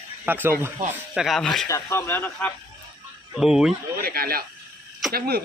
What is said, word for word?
ผักสมนะครับจัดพร้อมแล้วนะครับบุ๋ยรู้ในการแล้วจักมือ